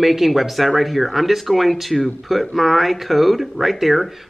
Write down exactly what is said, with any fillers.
making website right here. I'm just going to put my code right there.